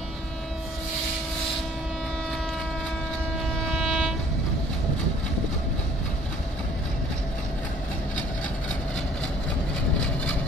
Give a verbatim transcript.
(no speech)